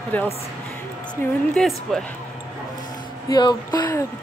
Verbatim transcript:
What else is new in this one? Yo,